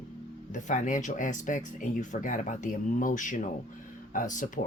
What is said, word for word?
the financial aspects and you forgot about the emotional uh, support.